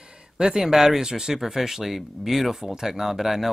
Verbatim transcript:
Lithium batteries are superficially beautiful technology, but I know